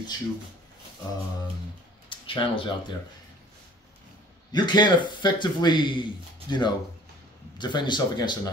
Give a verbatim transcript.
YouTube um, channels out there. You can't effectively, you know, defend yourself against a knife.